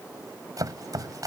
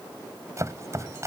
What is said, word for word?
(no speech)